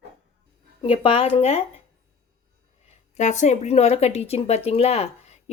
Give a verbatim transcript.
இங்கே பாருங்கள், ரசம் எப்படி நுர கட்டிச்சின்னு பார்த்தீங்களா?